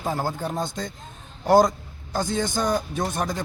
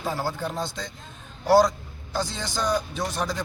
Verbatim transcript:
ਧੰਨਵਾਦ ਕਰਨ ਵਾਸਤੇ। ਔਰ ਅਸੀਂ ਇਸ ਜੋ ਸਾਡੇ ਤੇ